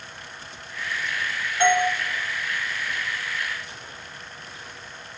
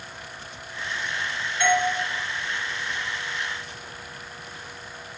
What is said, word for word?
(no speech)